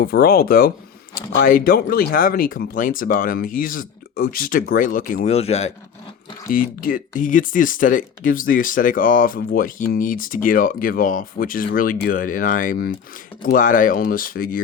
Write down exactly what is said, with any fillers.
Overall, though, I don't really have any complaints about him. He's just a great-looking Wheeljack. He get he gets the aesthetic, gives the aesthetic off of what he needs to get give off, which is really good. And I'm glad I own this figure.